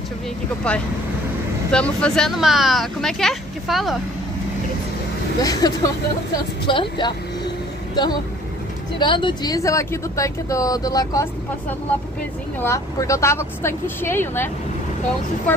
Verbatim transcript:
Deixa eu vir aqui com o pai. Estamos fazendo uma... Como é que é? Que fala? Estamos fazendo transplante, ó. Estamos tirando o diesel aqui do tanque do, do Lacoste, passando lá pro pezinho lá. Porque eu tava com os tanques cheios, né? Então se for